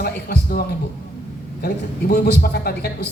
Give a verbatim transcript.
Ikhlas doang ibu. Ibu-ibu sepakat tadi kan